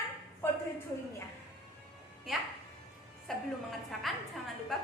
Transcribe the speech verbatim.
foto toolnya ya. Sebelum mengerjakan jangan lupa